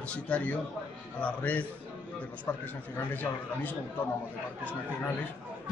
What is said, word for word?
universitario a la red de los parques nacionales y al organismo autónomo de parques nacionales